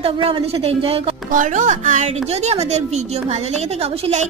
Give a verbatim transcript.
তোমরা আমাদের সাথে এনজয় করো, আর যদি আমাদের ভিডিও ভালো লেগে থাকে অবশ্যই লাইক